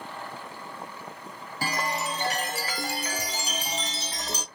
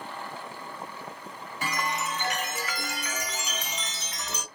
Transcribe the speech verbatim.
(no speech)